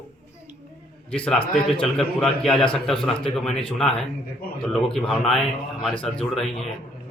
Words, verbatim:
जिस रास्ते पे चलकर पूरा किया जा सकता है उस रास्ते को मैंने चुना है। तो लोगों की भावनाएं हमारे साथ जुड़ रही हैं।